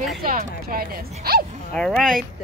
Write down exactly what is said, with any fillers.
Here's some. Try this. All right.